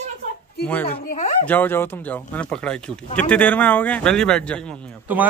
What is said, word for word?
जाओ जाओ तुम जाओ, मैंने पकड़ा है क्यूटी। कितनी देर में आओगे? जल्दी बैठ जाओ मम्मी। अब तुम्हारे